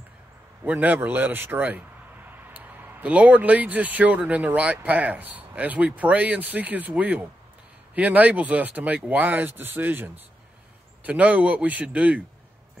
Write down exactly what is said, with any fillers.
we're never led astray. The Lord leads his children in the right paths. As we pray and seek his will, he enables us to make wise decisions, to know what we should do,